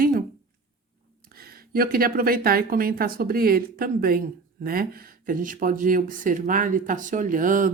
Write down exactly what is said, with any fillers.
E eu queria aproveitar e comentar sobre ele também, né? Que a gente pode observar, ele tá se olhando,